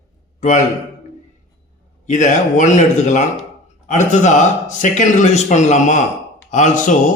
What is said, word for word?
Twelve. இதை one எடுத்துக்கலாம். அடுத்ததாக செகண்டில் யூஸ் பண்ணலாமா? ஆல்சோ